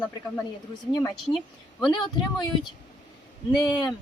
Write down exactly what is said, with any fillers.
Наприклад, в мене є друзі в Німеччині, вони отримують не